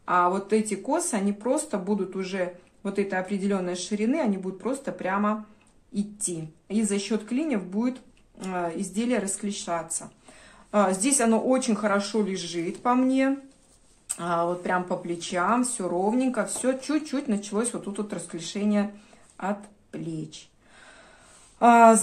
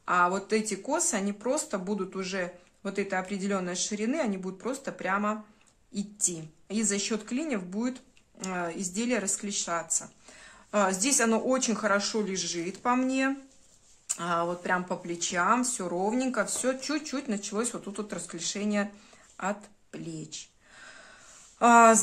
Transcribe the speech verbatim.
А вот эти косы, они просто будут уже, вот этой определенной ширины, они будут просто прямо идти. И за счет клиньев будет изделие расклешаться. Здесь оно очень хорошо лежит по мне. Вот прям по плечам, все ровненько. Все чуть-чуть началось вот тут вот расклешение от плеч.